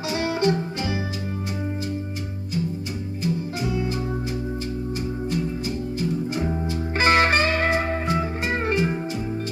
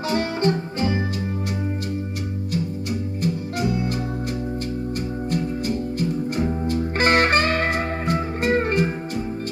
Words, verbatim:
(no speech)